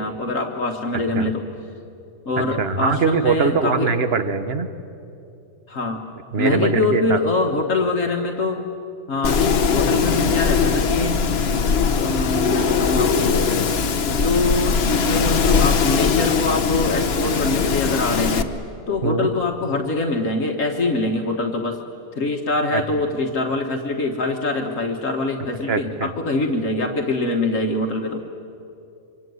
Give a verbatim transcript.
आप अगर आपको आश्रम में रहने मिले तो। और अच्छा हाँ, क्योंकि आश्रम होटल में तो बहुत काफ़ी, महंगे पड़ जाएंगे ना हाँ मेरे महंगे भी, बजट और के फिर हिसाब से। होटल वगैरह में तो हाँ अभी होटल में क्या रहता है ना कि तो आप नेचर को आप एक्सप्लोर करने के लिए अगर आ रहे हैं तो होटल तो हम्म। आपको हर जगह मिल जाएंगे, ऐसे ही मिलेंगे होटल तो बस। थ्री स्टार है तो वो अच्छा थ्री स्टार वाली फैसिलिटी, फाइव स्टार है तो फाइव स्टार वाली अच्छा फैसिलिटी अच्छा। आपको कहीं भी मिल जाएगी, आपके दिल्ली में मिल जाएगी होटल में तो।